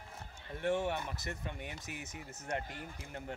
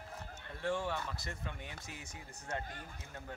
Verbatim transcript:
Hello, I'm Akshat from A M C E C. This is our team, team number